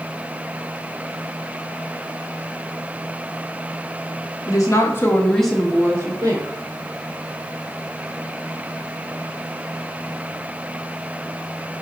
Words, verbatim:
It is not so unreasonable as you think.